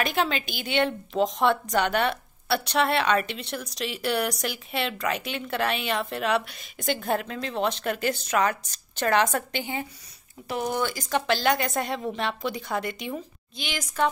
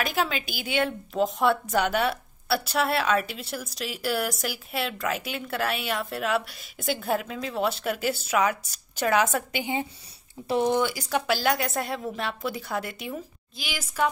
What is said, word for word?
साड़ी का मटेरियल बहुत ज़्यादा अच्छा है, आर्टिफिशियल सिल्क है। ड्राई क्लीन कराएं या फिर आप इसे घर में भी वॉश करके स्टार्च चढ़ा सकते हैं। तो इसका पल्ला कैसा है वो मैं आपको दिखा देती हूँ। ये इसका